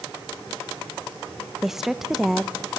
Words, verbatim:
They stripped the dead,